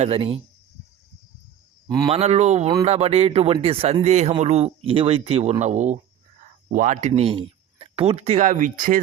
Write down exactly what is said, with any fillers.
దని మనలో ఉండబడేటువంటి సందేహములు ఏవైతే ఉన్నావో వాటిని పూర్తిగా విచ్ఛేదం